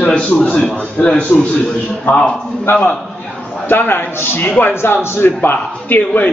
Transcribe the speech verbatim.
这个数字，这个数字。好，那么当然习惯上是把电位